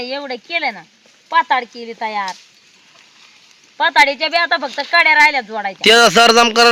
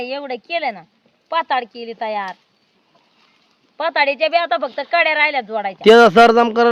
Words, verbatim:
एवढं केलं ना, पाताड केली तयार. पाताडीच्या बी आता फक्त कड्या राहिल्या जोडायच्या. सरजम